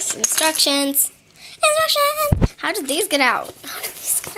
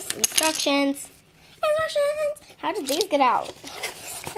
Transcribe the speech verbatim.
Instructions. Instructions. How did these get out? How did these get out?